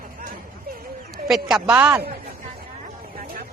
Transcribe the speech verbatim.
เป็ดกลับบ้าน